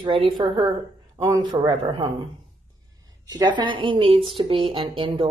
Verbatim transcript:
ready for her own forever home. She definitely needs to be an indoor